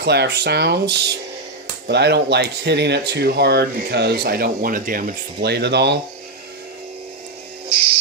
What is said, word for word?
clash sounds, but I don't like hitting it too hard because I don't want to damage the blade at all.